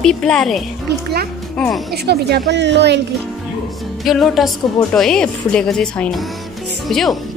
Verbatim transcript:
पिप्ला रे पिप्ला अँ यसको भित्र पनि नो एन्ट्री यो लोटसको बोट हो है फुलेको चाहिँ छैन बुझ्यौ